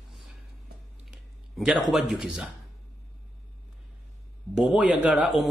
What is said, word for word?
njala kubajjukiza bobo yagala